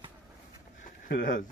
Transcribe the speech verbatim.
Gracias.